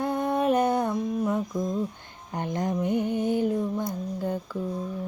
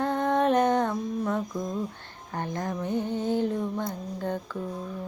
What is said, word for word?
అమ్మకు అలమేలు మంగకు.